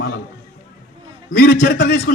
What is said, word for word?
మీరు చరిత్ర తీసుకుంటే